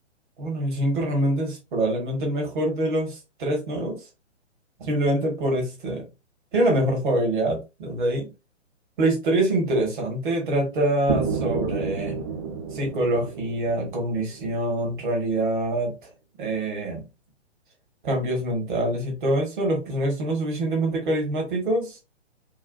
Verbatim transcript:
Bueno, el cinco realmente es probablemente el mejor de los tres nuevos. Simplemente por este. Tiene la mejor jugabilidad desde ahí. La historia es interesante, trata sobre psicología, cognición, realidad, eh, cambios mentales y todo eso. Los personajes son lo suficientemente carismáticos